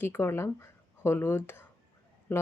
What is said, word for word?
কি করলাম, হলুদ